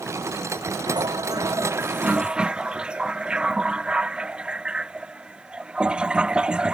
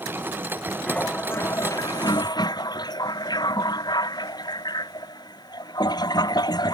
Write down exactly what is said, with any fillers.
(no speech)